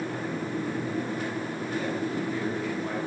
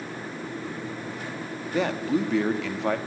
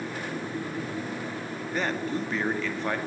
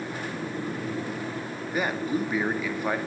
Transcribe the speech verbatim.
That Bluebeard invite